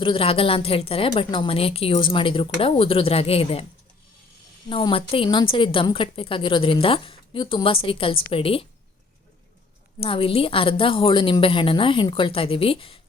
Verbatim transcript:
ಉದ್ರುದ್ರಾಗಲ್ಲ ಅಂತ ಹೇಳ್ತಾರೆ, ಬಟ್ ನಾವು ಮನೆ ಅಕ್ಕಿ ಯೂಸ್ ಮಾಡಿದರೂ ಕೂಡ ಉದ್ರುದ್ರಾಗೇ ಇದೆ. ನಾವು ಮತ್ತೆ ಇನ್ನೊಂದು ಸರಿ ದಮ್ ಕಟ್ಟಬೇಕಾಗಿರೋದ್ರಿಂದ ನೀವು ತುಂಬ ಸರಿ ಕಲಿಸ್ಬೇಡಿ. ನಾವಿಲ್ಲಿ ಅರ್ಧ ಹೋಳು ನಿಂಬೆಹಣ್ಣನ್ನು ಹಿಂಡ್ಕೊಳ್ತಾ ಇದ್ದೀವಿ.